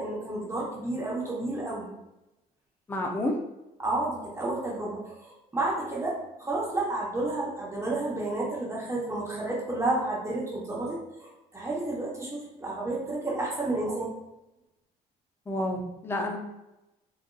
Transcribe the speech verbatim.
كان جدار كبير قوي طويل قوي. معقول؟ اه دي كانت اول تجربه. بعد كده خلاص لا عدوا لها عدلوا لها البيانات اللي دخلت المدخلات كلها اتعدلت واتظبطت. تعالي دلوقتي شوفي العربيه بتركن احسن من الانسان. واو، لا